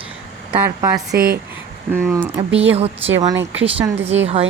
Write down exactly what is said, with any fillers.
তার পাশে বিয়ে হচ্ছে, মানে খ্রিস্টানদের যে হয়